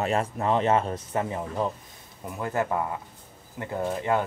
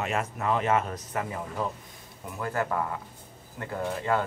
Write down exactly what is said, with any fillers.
压，然后压合十三秒以后，我们会再把那个压合